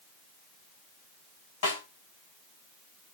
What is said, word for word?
(no speech)